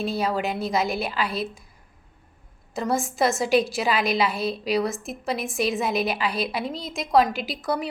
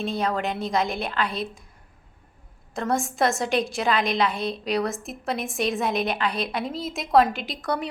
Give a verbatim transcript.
या वड्या निघालेल्या आहेत. तर मस्त असं टेक्स्चर आलेलं आहे, व्यवस्थितपणे सेट झालेले आहेत. आणि मी इथे क्वांटिटी कमी